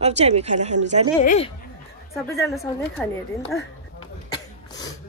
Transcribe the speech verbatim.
अब चाहिँ हामी खाना खानु जाने है सबैजना सँगै खाने अरे नि त